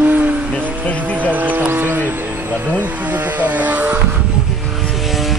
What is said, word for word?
Wiesz, ktoś widział, że tam były ładunki wybuchowe?